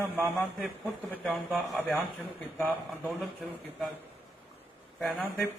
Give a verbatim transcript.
ਮਾਵਾਂ ਦੇ ਪੁੱਤ ਬਚਾਉਣ ਦਾ ਅਭਿਆਨ ਸ਼ੁਰੂ ਕੀਤਾ, ਅੰਦੋਲਨ ਸ਼ੁਰੂ ਕੀਤਾ। ਭੈਣਾਂ ਦੇ